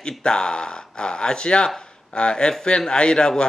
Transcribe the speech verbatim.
있다. 아, 아시아 아, 에프엔아이라고